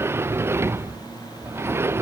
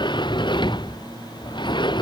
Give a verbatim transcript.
(no speech)